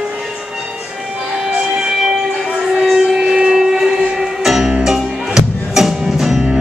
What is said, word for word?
(no speech)